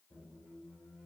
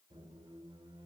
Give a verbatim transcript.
(no speech)